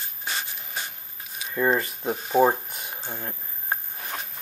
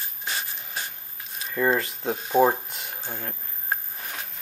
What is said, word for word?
Here's the ports on it.